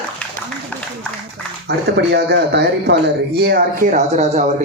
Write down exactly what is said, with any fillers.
அடுத்தபடியாக தயாரிப்பாளர் A R K Rajaraja அவர்கள்